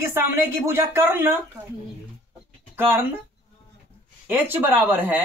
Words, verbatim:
के सामने की भुजा कर्ण, कर्ण एच बराबर है